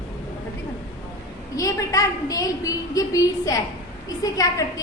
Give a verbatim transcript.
ये बेटा नेल बीड, ये बीड्स है, इसे क्या करते